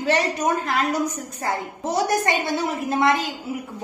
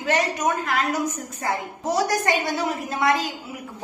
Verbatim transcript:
well toned handloom silk saree. Both the side வந்து உங்களுக்கு இந்த மாதிரி உங்களுக்கு